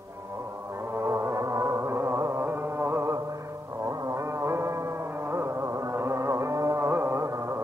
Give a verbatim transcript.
(no speech)